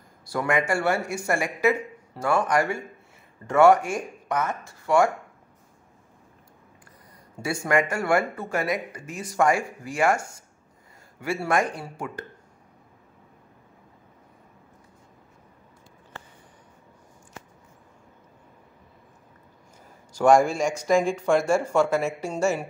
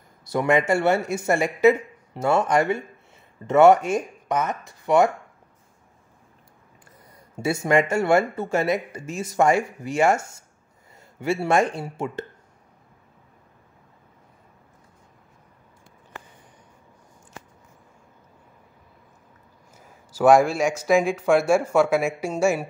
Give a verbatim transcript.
So metal one is selected. Now I will draw a path for this metal one to connect these five vias with my input. So I will extend it further for connecting the input.